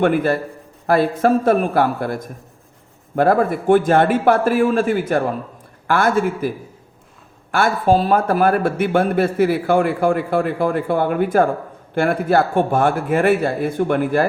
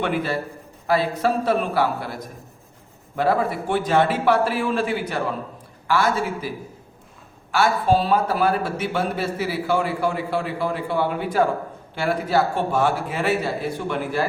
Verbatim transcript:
બની જાય, આ એક સમતલનું કામ કરે છે, બરાબર છે. કોઈ જાડી પાતળી એવું નથી વિચારવાનું. આ જ રીતે આ જ ફોર્મમાં તમારે બધી બંધ બેસતી રેખાઓ રેખાઓ રેખાઓ રેખાઓ રેખાઓ આગળ વિચારો તો એનાથી જે આખો ભાગ ઘેરાઈ જાય એ શું બની જાય?